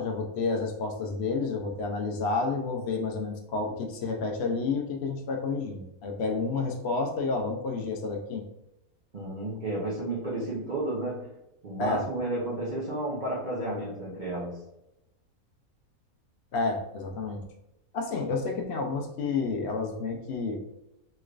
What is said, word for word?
já vou ter as respostas deles, eu vou ter analisado e vou ver mais ou menos qual, o que, que se repete ali e o que, que a gente vai corrigindo. Aí eu pego uma resposta e, ó, vamos corrigir essa daqui. Uhum. É, vai ser muito parecido todas, né? O máximo que vai acontecer são um parafraseamento entre elas. É, exatamente. Assim, eu sei que tem algumas que elas meio que